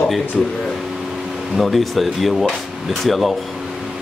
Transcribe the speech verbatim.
Day two. No, this is the earwax. They see a lot of